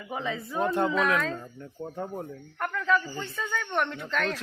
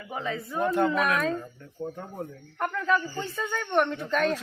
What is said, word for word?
গলায় জোর নাই, আপনি কথা বলেন। আপনার কাউকে কইতে যাইবো আমি একটু গায়ে